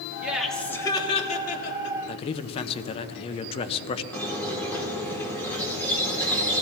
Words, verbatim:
Yes! I could even fancy that I could hear your dress brushing.